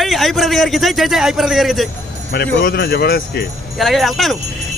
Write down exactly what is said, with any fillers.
అయిపోయింది గారికి జై జై జై అయిపోయింది గారికి జై. మరి ఎప్పుడు పోతున్నావు జబర్దస్త్ కి? ఇలాగే వెళ్తాను.